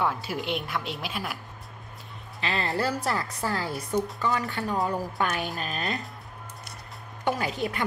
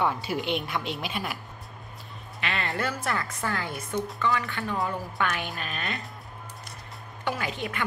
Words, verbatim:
ก่อนถือเองทำเองไม่ถนัดอ่าเริ่มจากใส่ซุปก้อนคะนอร์ลงไปนะตรงไหนที่เอฟทำ